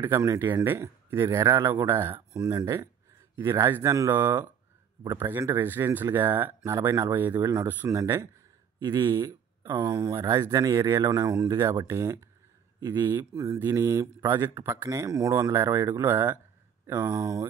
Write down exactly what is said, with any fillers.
Community అండి. ఇది రేరాలో కూడా ఉందండి. ఇది రాజధానిలో ఇప్పుడు ప్రజెంట్ రెసిడెన్షియల్గా నలభై నలభై ఐదు వేలు నడుస్తుందండి. ఇది రాజధాని ఏరియాలోనే ఉంది కాబట్టి ఇది దీని ప్రాజెక్టు పక్కనే మూడు వందల ఇరవై అడుగుల